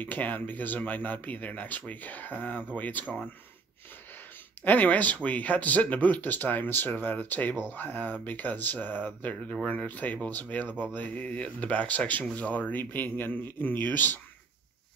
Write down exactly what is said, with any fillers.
you can, because it might not be there next week, uh, the way it's going. Anyways, we had to sit in the booth this time instead of at a table uh, because uh, there there weren't no tables available. The the back section was already being in, in use.